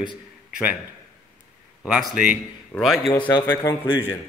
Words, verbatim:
trend. Lastly, write yourself a conclusion.